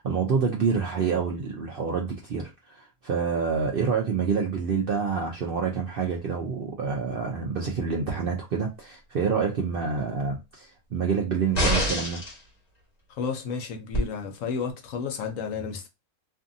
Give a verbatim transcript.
الموضوع ده كبير الحقيقة، والحوارات دي كتير. فايه رأيك اما اجيلك بالليل بقى، عشان ورايا كام حاجة كده وبذاكر الامتحانات وكده. فايه رأيك اما اما اجيلك بالليل نكمل كلامنا؟ خلاص ماشي يا كبير، في اي وقت تخلص عدي عليا انا مستني.